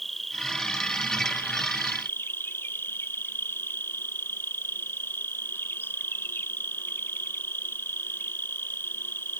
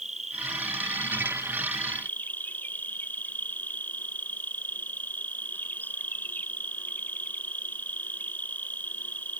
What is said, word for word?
(no speech)